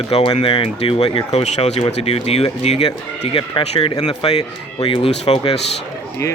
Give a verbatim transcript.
Go in there and do what your coach tells you what to do. Do you do you get do you get pressured in the fight where you lose focus? Yeah.